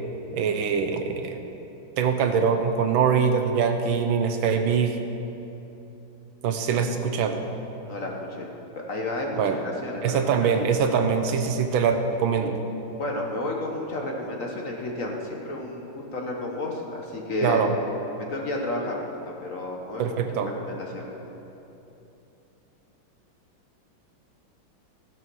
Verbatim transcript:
eh, Tego Calderón con Nori, Daddy Yankee, Nina Sky Big. No sé si las has escuchado. No la escuché. Ahí va, hay muchas Bueno, canciones para esa también, escuchar. esa también, sí, sí, sí, te la recomiendo. Bueno, me voy con muchas recomendaciones, Cristian. Siempre un gusto hablar con vos, así que Claro, me tengo que ir a trabajar justo, pero me voy con muchas perfecto. recomendaciones.